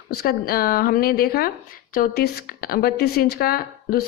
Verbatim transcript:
उसका आ, हमने देखा चौंतीस बत्तीस इंच का दूसरा